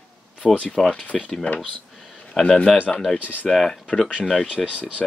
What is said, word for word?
forty-five to fifty mils. And then there's that notice there, production notice. It says